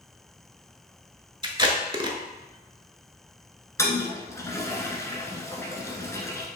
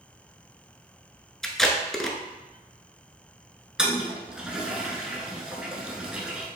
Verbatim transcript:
(no speech)